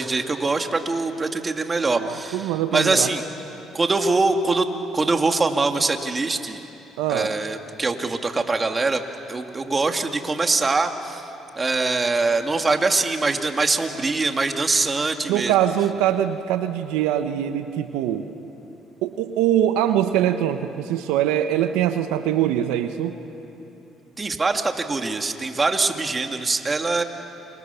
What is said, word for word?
dizer que eu gosto para tu, pra tu entender melhor. Mas assim, quando eu vou, quando, quando eu vou formar o meu setlist, ah. é, que é o que eu vou tocar pra galera, eu, eu gosto de começar é, numa vibe assim, mais, mais sombria, mais dançante no mesmo. No caso, cada, cada D J ali, ele tipo... O, o, a música eletrônica por si só, ela, ela tem as suas categorias, é isso? Tem várias categorias, tem vários subgêneros. Ela